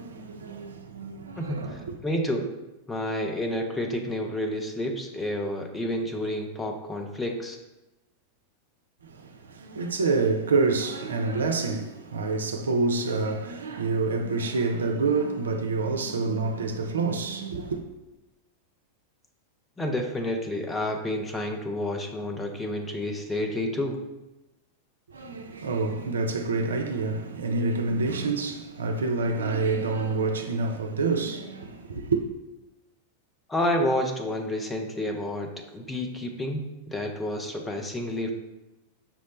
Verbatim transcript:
Me too. My inner critic never really sleeps, uh, even during popcorn flicks. It's a curse and a blessing. I suppose uh, you appreciate the good, but you also notice the flaws. And definitely, I've been trying to watch more documentaries lately too. Oh, that's a great idea. Any recommendations? I feel like I don't watch enough of those. I watched one recently about beekeeping that was surprisingly